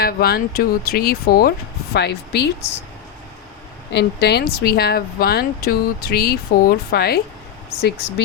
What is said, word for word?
We have one, two, three, four, five beads. In tens we have one, two, three, four, five, six beads.